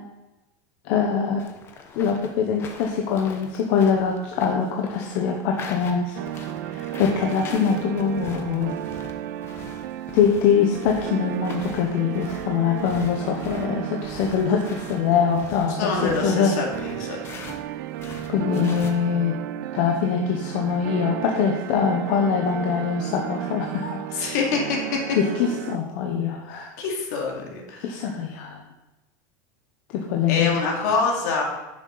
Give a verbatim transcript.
eh, la proprietà si collega, si collega al contesto di appartenenza, perché alla fine tu ti, ti rispecchi nel mondo che vivi, secondo me. Poi non lo so se, se tu sei della stessa idea o no. Sono della stessa crisi. Quindi alla fine chi sono io? A parte che sta un po' all'Evangelio sta cosa. Sì. Chi, chi sono io? Chi sono io? Chi sono io? Tipo le... È una cosa